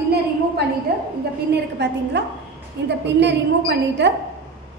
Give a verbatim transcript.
பின்னை ரிமூவ் பண்ணிவிட்டு இங்கே பின் இருக்குது பார்த்தீங்களா, இந்த பின்னை ரிமூவ் பண்ணிவிட்டு